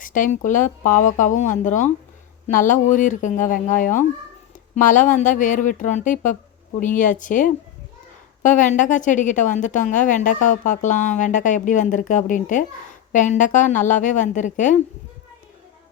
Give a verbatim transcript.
Next டைம்குள்ளே பாவக்காவும் வந்துடும். நல்லா ஊறி இருக்குங்க வெங்காயம். மழை வந்தால் வேர் விட்டுருன்ட்டு இப்போ பிடுங்கியாச்சு. இப்போ வெண்டைக்காய் செடிக்கிட்ட வந்துட்டோங்க. வெண்டைக்காவை பார்க்கலாம், வெண்டைக்காய் எப்படி வந்திருக்கு அப்படின்ட்டு. வெண்டைக்காய் நல்லாவே வந்திருக்கு.